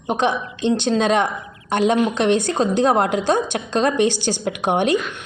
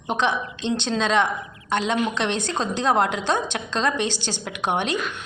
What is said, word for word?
ఒక ఇంచున్నర అల్లం ముక్క వేసి కొద్దిగా వాటర్తో చక్కగా పేస్ట్ చేసి పెట్టుకోవాలి.